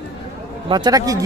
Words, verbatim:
বাচ্চাটা কি